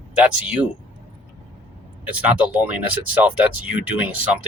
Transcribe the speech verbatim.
That's you. It's not the loneliness itself. That's you doing something